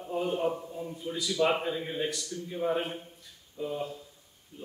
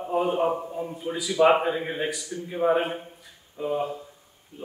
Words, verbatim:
और अब हम थोड़ी सी बात करेंगे लेग स्पिन के बारे में।